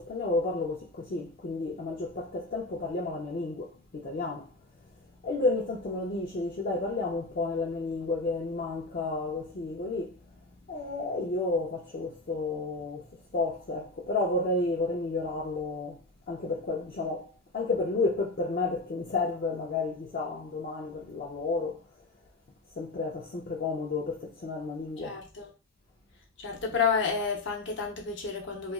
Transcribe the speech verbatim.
Spagnolo lo parlo così così, quindi la maggior parte del tempo parliamo la mia lingua, l'italiano. E lui ogni tanto me lo dice, dice dai parliamo un po' nella mia lingua che mi manca così, così. E io faccio questo, questo sforzo, ecco, però vorrei, vorrei migliorarlo anche per quello, diciamo, anche per lui e poi per me, perché mi serve magari chissà un domani per il lavoro, sempre, fa sempre comodo perfezionare una lingua. Certo, certo, però eh, fa anche tanto piacere quando vedi